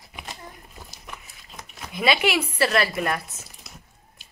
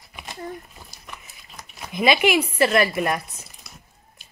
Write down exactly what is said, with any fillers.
هنا كاين السر البنات.